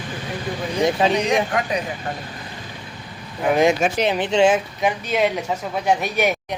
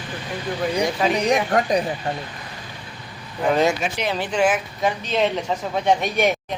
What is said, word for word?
Thank you ભાઈ. એક ખાલી એક ઘટે છે ખાલી. હવે ઘટે મિત્રો એક કરી દઈએ એટલે છસો પચાસ થઈ જાય.